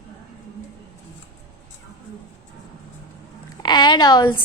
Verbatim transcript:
Add also